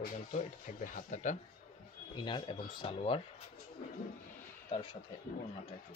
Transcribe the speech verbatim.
পর্যন্ত। এটা থাকবে হাতাটা, ইনার এবং সালোয়ার, তার সাথে ওড়নাটা একটু